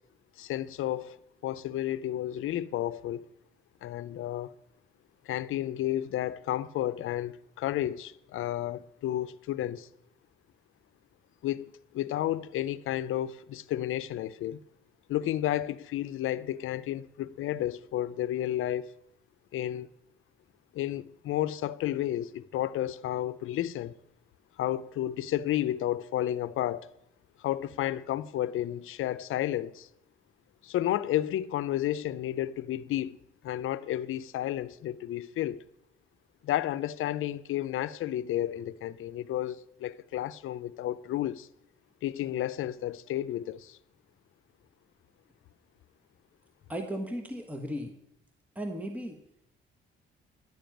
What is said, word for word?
sense of possibility was really powerful, and uh, canteen gave that comfort and courage uh, to students with without any kind of discrimination, I feel. Looking back, it feels like the canteen prepared us for the real life in in more subtle ways. It taught us how to listen, how to disagree without falling apart, how to find comfort in shared silence. So, not every conversation needed to be deep, and not every silence needed to be filled. That understanding came naturally there in the canteen. It was like a classroom without rules, teaching lessons that stayed with us. I completely agree. And maybe